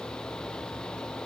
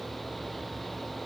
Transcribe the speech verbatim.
(no speech)